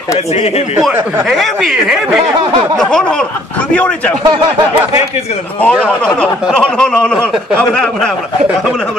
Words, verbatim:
heavy. What? Heavy, heavy. No, no. 首折れちゃう。首折れちゃう。Hold on, no, no, no, no, no, no, no. 危ない、危ない、危ない。危ない、危ない。